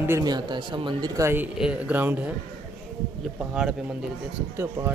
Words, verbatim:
मंदिर में आता है, सब मंदिर का ही ग्राउंड है। ये पहाड़ पे मंदिर देख सकते हो, पहाड़